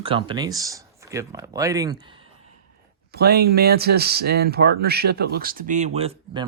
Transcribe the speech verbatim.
companies. Forgive my lighting. Playing Mantis in partnership, it looks to be with